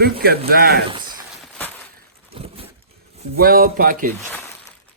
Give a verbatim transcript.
Look at that. Well packaged.